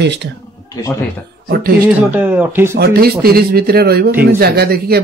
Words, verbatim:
अट्ठाईस टा अट्ठाईस अट्ठाईस तीस भितर रहिबो जगह देखि